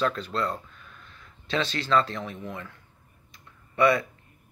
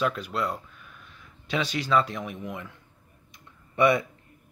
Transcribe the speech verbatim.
stuck as well. Tennessee's not the only one. But